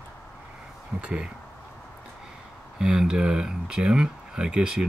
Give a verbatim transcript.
Okay. And uh, Jim, I guess you